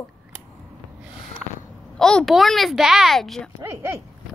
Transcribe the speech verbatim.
Oh, Bournemouth badge. Hey, hey.